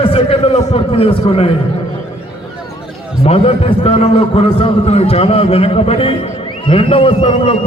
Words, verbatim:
సెకండ్లలో పూర్తి చేసుకున్నాయి. మొదటి స్థానంలో కొనసాగుతున్న చాలా వెనుకబడి రెండవ స్థానంలో